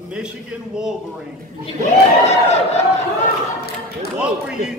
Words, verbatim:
Michigan Wolverine. What were you